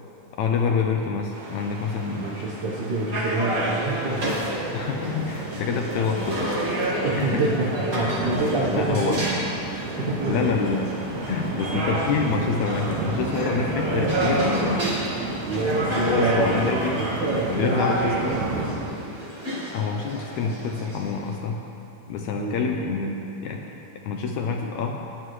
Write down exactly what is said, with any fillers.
Oliver vedurti mas, nanti masak saya kata betul tak tahu lama dulu tapi maksud saya maksud saya orang dia kamu أو مانشستر سيتي مختلف عن أرسنال بس أنا بتكلم إن يعني مانشستر يونايتد أه